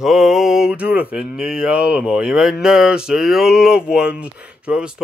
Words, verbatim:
Oh, Judith in the Alamo, you make nurse say your loved ones. Travis